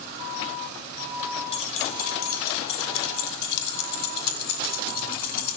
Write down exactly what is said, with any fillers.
(no speech)